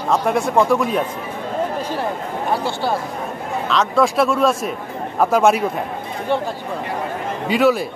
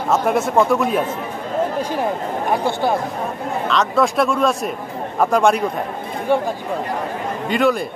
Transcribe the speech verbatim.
আপনার কাছে কতগুলি আছে? বেশি না, আট দশটা আছে। আট দশটা গরু আছে। আপনার বাড়ি কোথায়? বিরল, কাঁচিপাড়া। বিরলে?